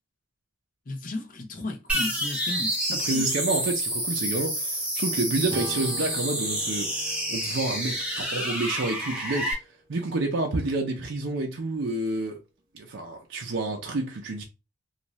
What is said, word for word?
J'avoue que le trois est cool, le Princess Canin est trop Ah, cool. Princess Canin, en fait, ce qui est trop cool, c'est que vraiment, je trouve que le build-up avec Sirius Black, en mode, on te, on te vend un mec trop méchant et tout, puis même, vu qu'on connaît pas un peu le délire des prisons et tout, euh, enfin, tu vois un truc où tu dis